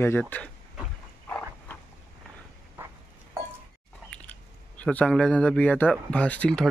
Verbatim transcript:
ह्याच्यात सो चांगल्या त्यांचा बिया आता भाजतील थोड्या